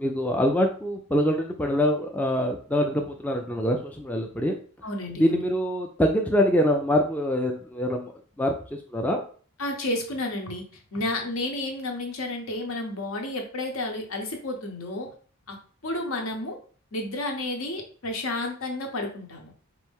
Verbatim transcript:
మీకు అలవాటు పదకొండు నుండి పన్నెండు దాకా నిద్రపోతున్నారు అంటున్నాను కదా సోషల్ మీడియాలో పడి. దీన్ని మీరు తగ్గించడానికి ఏమైనా మార్పు ఏమైనా మార్పు చేసుకున్నారా? ఆ! చేసుకున్నానండి. నా నేను ఏం గమనించానంటే మనం బాడీ ఎప్పుడైతే అలి అలిసిపోతుందో అప్పుడు మనము నిద్ర అనేది ప్రశాంతంగా పడుకుంటాము.